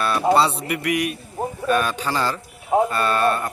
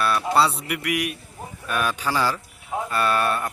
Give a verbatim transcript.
পাঁচবিবি থানার